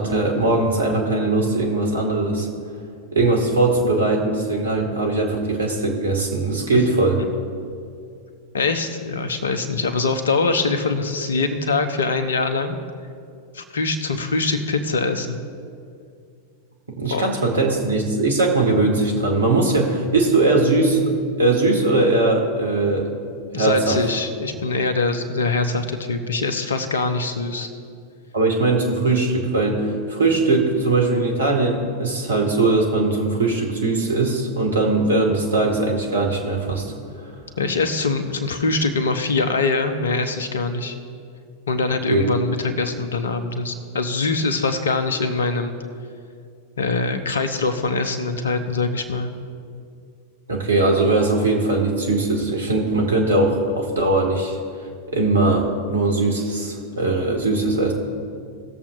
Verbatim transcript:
hatte morgens einfach keine Lust, irgendwas anderes, irgendwas vorzubereiten. Deswegen halt, habe ich einfach die Reste gegessen. Es geht voll. Echt? Ja, ich weiß nicht. Aber so auf Dauer, stell dir vor, du musst jeden Tag für ein Jahr lang Frühst zum Frühstück Pizza essen. Ich kann Boah. es mal testen. Ich, ich sag, man gewöhnt sich dran. Man muss ja. Isst du eher süß, eher süß oder eher äh, herzhaft? Salzig. Ich bin eher der, der herzhafte Typ. Ich esse fast gar nicht süß. Aber ich meine zum Frühstück, weil Frühstück, zum Beispiel in Italien, ist es halt so, dass man zum Frühstück süß isst und dann während des Tages eigentlich gar nicht mehr fast. Ja, ich esse zum, zum Frühstück immer vier Eier, mehr esse ich gar nicht. Und dann halt Okay. irgendwann Mittagessen und dann Abendessen. Also süß ist fast gar nicht in meinem äh, Kreislauf von Essen enthalten, sage ich mal. Okay, also wäre es auf jeden Fall nichts Süßes. Ich finde, man könnte auch auf Dauer nicht immer nur Süßes, äh, Süßes essen.